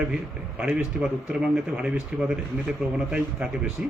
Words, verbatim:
ভারী বৃষ্টিপাত উত্তরবঙ্গেতে ভারী বৃষ্টিপাতের এমনিতে প্রবণতাই থাকে বেশি।